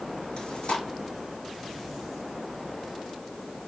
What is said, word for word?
(no speech)